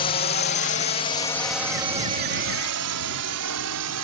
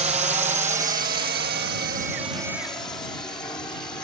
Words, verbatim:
(no speech)